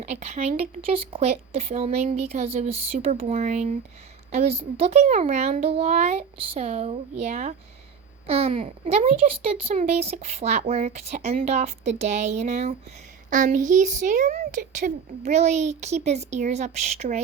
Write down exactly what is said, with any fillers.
I kind of just quit the filming because it was super boring. I was looking around a lot, so yeah. Um, then we just did some basic flat work to end off the day, you know. Um, he seemed to really keep his ears up straight.